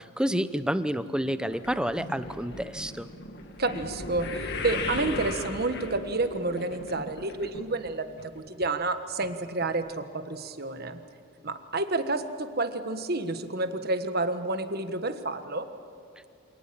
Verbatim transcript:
Così il bambino collega le parole al contesto. Capisco. E a me interessa molto capire come organizzare le due lingue nella vita quotidiana senza creare troppa pressione. Ma hai per caso qualche consiglio su come potrei trovare un buon equilibrio per farlo?